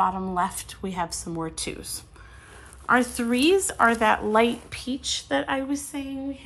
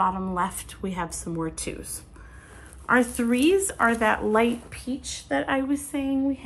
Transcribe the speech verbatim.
Bottom left, we have some more twos. Our threes are that light peach that I was saying we